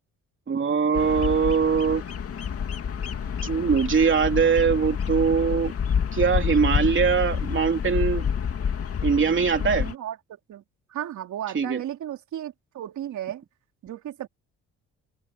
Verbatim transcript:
अ, जो मुझे याद है वो तो क्या हिमालय माउंटेन इंडिया में ही आता है? हाँ, और तो क्यों? हाँ, हाँ, वो आता ठीक है। है, लेकिन उसकी एक चोटी है, जो कि सब